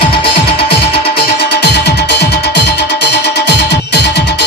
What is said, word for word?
(no speech)